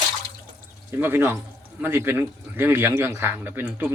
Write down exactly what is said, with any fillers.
เห็นว่าพี่น้องมันสิเป็นเหลียงๆอยู่ข้างๆแล้วเป็นตุ่ม